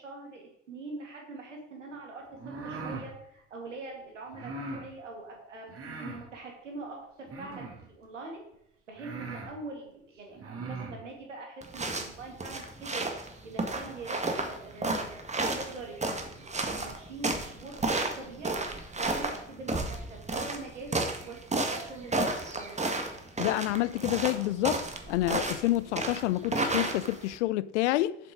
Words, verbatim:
شهر اتنين لحد ما احس ان انا على ارض صلبه شويه، او ليا العملاء بتوعي، او ابقى متحكمه اكتر فعلا في الاونلاين، بحيث ان اول يعني مثلا لما اجي بقى احس ان الاونلاين فعلا كده يدخل لي يقدر يمشي شهور طبيعي، لا انا عملت كده زيك بالظبط. انا ألفين وتسعتاشر ما كنتش لسه سبت الشغل بتاعي،